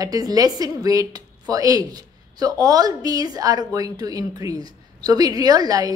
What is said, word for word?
that is less in weight for age. So all these are going to increase. So we realize